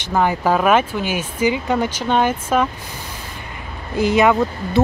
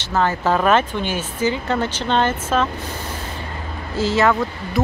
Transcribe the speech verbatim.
Начинает орать, у нее истерика начинается. И я вот думаю,